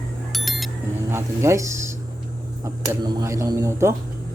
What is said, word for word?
Tingnan natin guys, after ng mga ilang minuto.